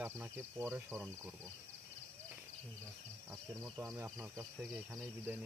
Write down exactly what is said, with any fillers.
আপনাকে পরে স্মরণ করব। ঠিক আছে, আজকের মতো আমি আপনার কাছ থেকে এখানেই বিদায়